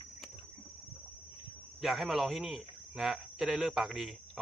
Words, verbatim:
อยากให้มาลองที่นี่นะจะได้เลิกปากดี